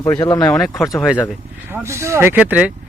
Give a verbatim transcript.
পরিচালনায় অনেক খরচ হয়ে যাবে। সেক্ষেত্রে